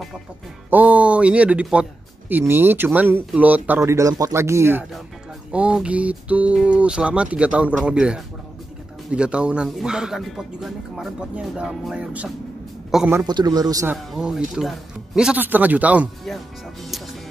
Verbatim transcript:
pot-potnya. Oh, ini ada di pot ya. Ini, cuman lo taruh di dalam pot lagi. Ya, dalam pot lagi. Oh gitu, selama tiga tahun kurang lebih ya? Ya kurang lebih tiga tahun. Tiga tahunan. Ini Wah. baru ganti pot juga nih, kemarin potnya udah mulai rusak. Oh kemarin potnya udah mulai rusak. Ya, oh gitu. Pudar. Ini satu setengah juta om? Iya, satu juta setengah.